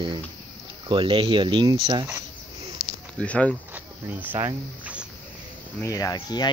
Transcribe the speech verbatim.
Colegio Linzas. Nissan. Nissan. Mira, aquí hay